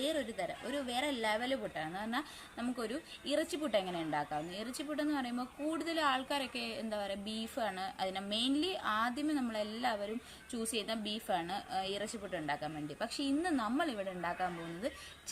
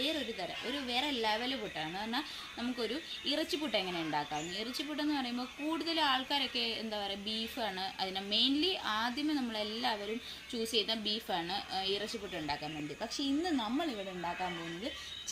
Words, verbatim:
വേറൊരു തരം ഒരു വേറെ ലെവൽ പുട്ടാണ്. എന്ന് പറഞ്ഞാൽ നമുക്കൊരു ഇറച്ചിപ്പുട്ട് എങ്ങനെ ഉണ്ടാക്കാവുന്നു. ഇറച്ചിപ്പുട്ടെന്ന് പറയുമ്പോൾ കൂടുതൽ ആൾക്കാരൊക്കെ എന്താ പറയുക ബീഫാണ് അതിനെ മെയിൻലി ആദ്യമേ നമ്മളെല്ലാവരും ചൂസ് ചെയ്യുന്ന ബീഫാണ് ഇറച്ചിപ്പുട്ട് ഉണ്ടാക്കാൻ വേണ്ടി. പക്ഷേ ഇന്ന് നമ്മളിവിടെ ഉണ്ടാക്കാൻ പോകുന്നത്